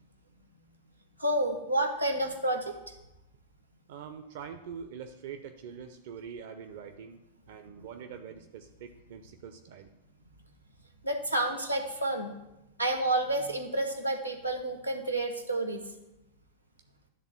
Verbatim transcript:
Oh, what kind of project? I'm trying to illustrate a children's story I've been writing and wanted a very specific whimsical style. That sounds like fun. I am always impressed by people who can create stories.